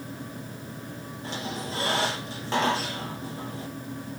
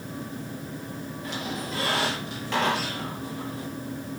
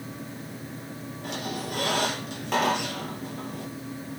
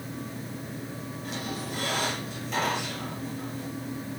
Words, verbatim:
(no speech)